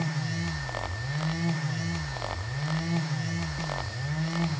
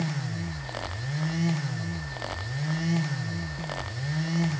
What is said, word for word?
(no speech)